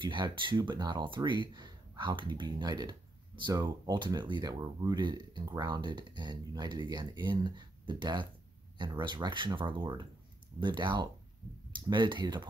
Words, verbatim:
if you have two but not all three, how can you be united? So ultimately that we're rooted and grounded and united again in the death and resurrection of our Lord, lived out, meditated upon